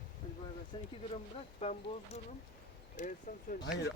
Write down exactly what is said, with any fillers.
Hadi bay bay. Sen iki lira bırak, ben bozdururum. Ee, sen söyle. Hayır.